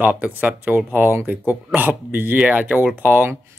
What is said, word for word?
đọp thực sật châu phong cái cục đọp bì à châu phong